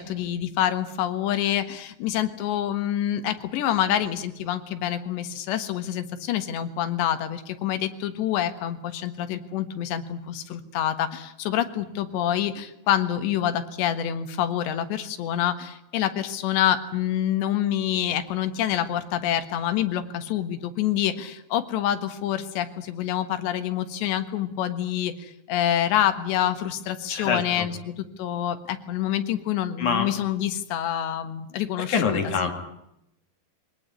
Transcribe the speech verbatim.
di di fare un favore, mi sento mhmm, ecco prima magari mi sentivo anche bene con me stessa, adesso questa sensazione se n'è un po' andata, perché come hai detto tu, ecco, hai un po' centrato il punto, mi sento un po' sfruttata, soprattutto poi quando io vado a chiedere un favore alla persona e la persona, mhmm, non mi ecco, non tiene la porta aperta, ma mi blocca subito. Quindi ho provato forse, ecco, se vogliamo parlare di emozioni, anche un po' di, ehm, rabbia, Certo, frustrazione, soprattutto, ecco, nel momento in cui non non mi ma son vista, mhmm, perché non riconosciuta, sì. ricam